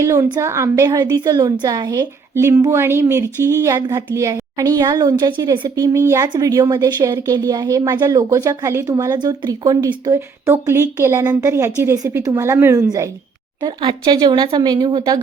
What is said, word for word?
हे लोणचं आंबे हळदीचं लोणचं आहे. लिंबू आणि मिरचीही यात घातली आहे आणि या लोणच्याची रेसिपी मी याच व्हिडिओमध्ये शेअर केली आहे. माझ्या लोगोच्या खाली तुम्हाला जो त्रिकोण दिसतोय तो क्लिक केल्यानंतर याची रेसिपी तुम्हाला मिळून जाईल. तर आजच्या जेवणाचा मेन्यू होता